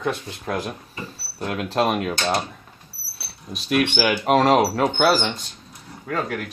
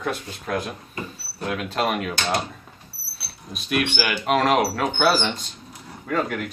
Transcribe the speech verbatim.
Christmas present that I've been telling you about. And Steve said, oh no, no presents. We don't get each